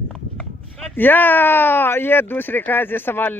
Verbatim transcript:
या ये दूसरे का संभाल